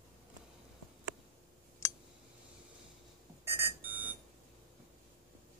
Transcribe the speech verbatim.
(no speech)